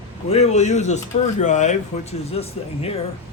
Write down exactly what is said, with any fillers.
We will use a spur drive, which is this thing here.